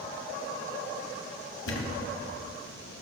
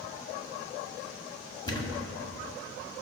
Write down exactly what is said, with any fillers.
(no speech)